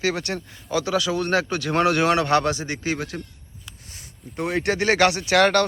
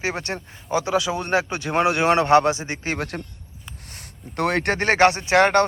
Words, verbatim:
দেখতেই পাচ্ছেন অতটা সবুজ না, একটু ঝেমানো ঝেমানো ভাব আছে দেখতেই পাচ্ছেন। তো এটা দিলে গাছের চেহারাটাও